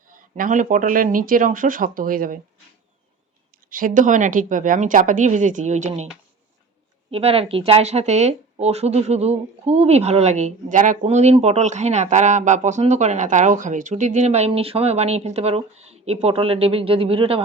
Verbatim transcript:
না হলে পটলের নিচের অংশ শক্ত হয়ে যাবে, সেদ্ধ হবে না ঠিকভাবে। আমি চাপা দিয়ে ভেজেছি ওই জন্যেই। এবার আর কি চায়ের সাথে ও শুধু শুধু খুবই ভালো লাগে। যারা কোনো দিন পটল খায় না তারা বা পছন্দ করে না তারাও খাবে। ছুটির দিনে বা এমনি সময় বানিয়ে ফেলতে পারো এই পটলের টেবিল। যদি ভিডিওটা